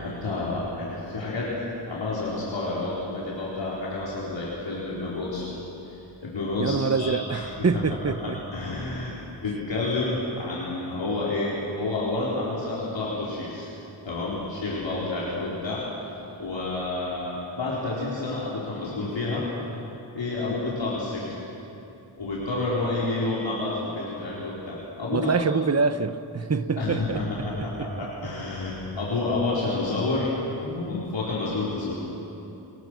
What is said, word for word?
Tá, é que في حاجات عملها زي مسخرة، اللي هو الكوميديا اللي هو بتاع حاجة مثلًا زي فيلم ابن الرز، ابن يا الرز نهار أزرق! بيتكلم عن إن هو إيه، هو أولًا عمل سنة القرن الرشيش تمام، شيخ بقى ومش عارف إيه وبتاع، وبعد تلاتين سنة أبوه كان مسجون فيها، إيه أبوه بيطلع من السجن، وبيقرر إن هو ييجي يقعد معاه بقى في البيت ومش عارف إيه وبتاع، أبوه وما طلعش بقى أبوه في الآخر. أبوه أبوه عشان مزوّر، فهو كان مسجون بالزور.